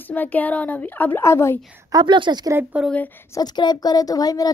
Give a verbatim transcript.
मैं कह रहा हूँ ना, अब अब भाई आप लोग सब्सक्राइब करोगे, सब्सक्राइब करें तो भाई मेरा